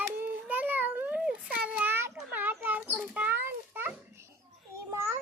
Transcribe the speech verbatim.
అందరం సరదాగా మాట్లాడుకుంటా ఉంటా.